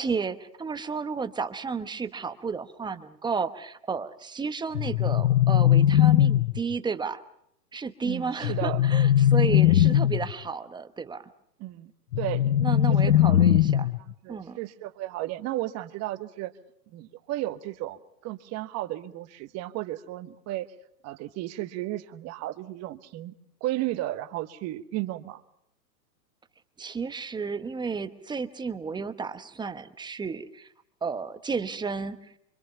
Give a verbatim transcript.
且他们说，如果早上去跑步的话，能够呃吸收那个呃维他命 D， 对吧？是 D 吗？嗯、是的，所以是特别的好的，对吧？嗯，对。那那我也考虑一下，嗯，是是会好一点。那我想知道，就是你会有这种更偏好的运动时间，或者说你会呃给自己设置日程也好，就是这种挺规律的，然后去运动吗？其实，因为最近我有打算去呃健身，